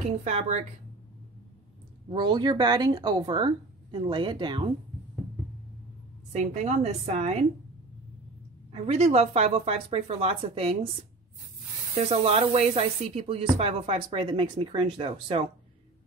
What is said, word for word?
backing fabric, roll your batting over and lay it down. Same thing on this side. I really love five oh five spray for lots of things. There's a lot of ways I see people use five oh five spray that makes me cringe though. So